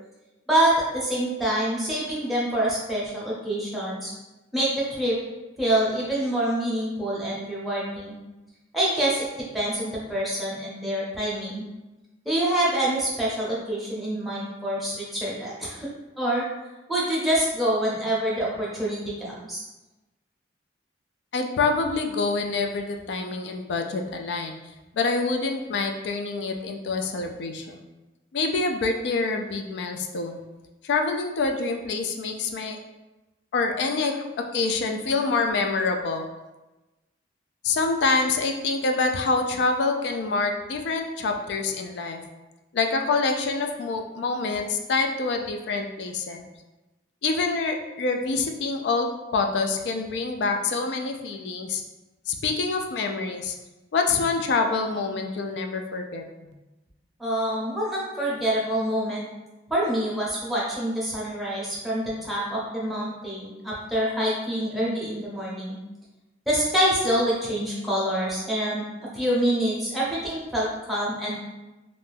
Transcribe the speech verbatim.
But at the same time, saving them for special occasions make the trip feel even more meaningful and rewarding. I guess it depends on the person and their timing. Do you have any special occasion in mind for Switzerland? Or would you just go whenever the opportunity comes? I'd probably go whenever the timing and budget align, but I wouldn't mind turning it into a celebration. Maybe a birthday or a big milestone. Traveling to a dream place makes my or any occasion feel more memorable. Sometimes I think about how travel can mark different chapters in life, like a collection of mo- moments tied to a different places. Even re- revisiting old photos can bring back so many feelings. Speaking of memories, what's one travel moment you'll never forget? Um, one unforgettable moment for me was watching the sunrise from the top of the mountain after hiking early in the morning. The sky slowly changed colors, and a few minutes everything felt calm and